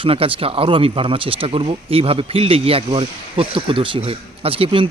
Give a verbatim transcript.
পড়াশোনার কাজকে আরও আমি বাড়ানোর চেষ্টা করব, এইভাবে ফিল্ডে গিয়ে একবারে প্রত্যক্ষদর্শী হয়ে। আজকে পর্যন্ত